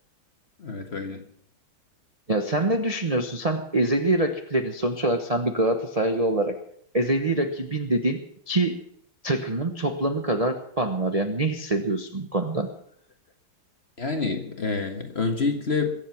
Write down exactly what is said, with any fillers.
Evet öyle. Ya sen ne düşünüyorsun? Sen ezeli rakiplerin, sonuç olarak sen bir Galatasaraylı olarak ezeli rakibin dediğin iki takımın toplamı kadar fan var. Yani ne hissediyorsun bu konuda? Yani e, öncelikle